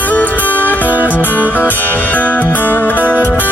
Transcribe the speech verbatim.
(no speech)